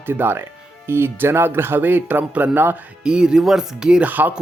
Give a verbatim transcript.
ಈ ಜನಾಗ್ರಹವೇ ಟ್ರಂಪ್ರನ್ನ ಈ reverse gear ಹಾಕು